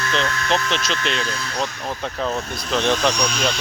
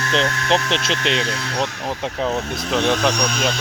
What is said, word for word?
тобто чотири. От, от така от історія. Отак от, як